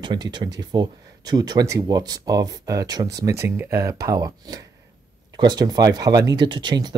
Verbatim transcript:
twenty twenty-four, two hundred twenty watts of uh, transmitting uh, power. Question five, have I needed to change the